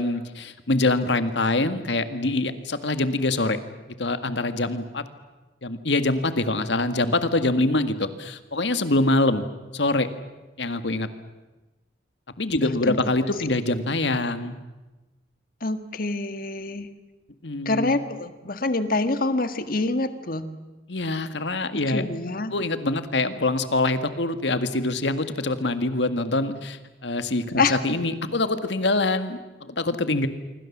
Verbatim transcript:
Menjelang prime time kayak di setelah jam tiga sore gitu antara jam empat jam iya jam empat deh kalau nggak salah jam empat atau jam lima gitu. Pokoknya sebelum malam, sore yang aku ingat. Tapi juga Wah, itu beberapa kali tuh bagus sih. pindah jam tayang. Oke. Keren Mhm. loh, bahkan jam tayangnya kamu masih inget loh. Iya, karena ya Lucu aku ya. inget banget kayak pulang sekolah itu aku rutin habis tidur siang aku cepet-cepet mandi buat nonton, eee, si Kerasati ini. Aku takut ketinggalan, aku takut ketingga